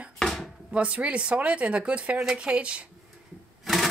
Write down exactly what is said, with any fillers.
was really solid and a good Faraday cage.